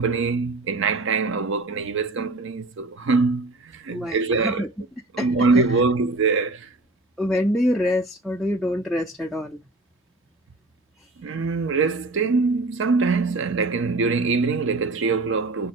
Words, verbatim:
company. In night time, I work in a U S company, so Oh my it's a God. only work is there. When do you rest or do you don't rest at all? Mm, resting sometimes, uh, like in during evening, like a three o'clock to